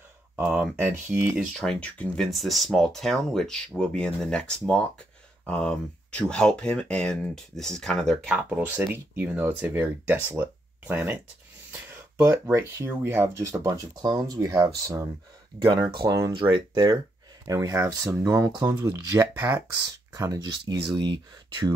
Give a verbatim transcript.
Um, and he is trying to convince this small town, which will be in the next mock, um, to help him. And this is kind of their capital city, even though it's a very desolate planet. But right here we have just a bunch of clones. We have some gunner clones right there. And we have some normal clones with jetpacks, kind of just easily to